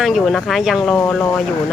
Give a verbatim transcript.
อยู่นะคะยังรอรออยู่นะ